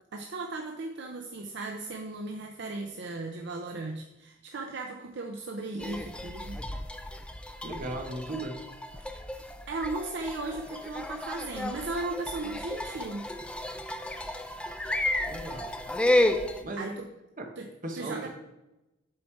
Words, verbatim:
Acho que ela estava tentando, assim, sabe, ser um nome referência de Valorant. Acho que ela criava conteúdo sobre isso. Legal, youtuber. É, eu não sei hoje o que ela tá fazendo, mas ela é uma pessoa muito gentil. Ali! Mas, tu, tu, tu joga...